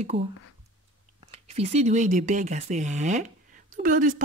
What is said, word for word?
If you see the way they beg, I say, eh? To be all this